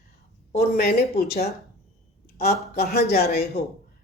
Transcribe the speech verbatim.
और मैंने पूछा, आप कहाँ जा रहे हो?